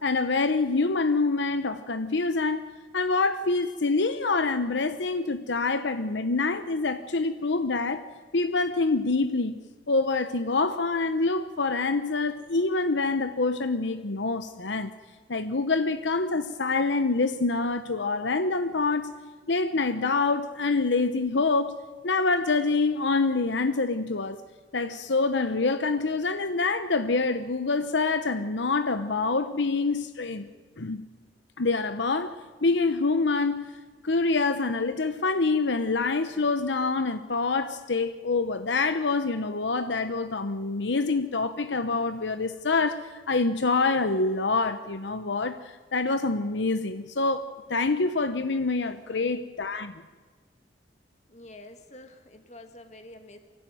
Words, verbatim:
and a very human moment of confusion. And what feels silly or embarrassing to type at midnight is actually proof that people think deeply, overthink often, and look for answers even when the question makes no sense. Like Google becomes a silent listener to our random thoughts, late night doubts, and lazy hopes, never judging, only answering to us. Like so, the real conclusion is that the weird Google search are not about being strange. They are about being human, curious, and a little funny when life slows down and thoughts take over. That was, you know what, that was the amazing topic about where research. I enjoy a lot, you know what, that was amazing. So, thank you for giving me a great time. Yes, uh, it was a very amazing.